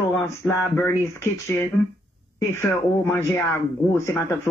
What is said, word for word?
Florence là, Bernie's Kitchen, et fait au manger à gros, c'est ma tante